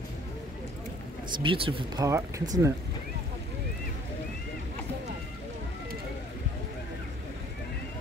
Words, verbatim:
It's a beautiful park, isn't it?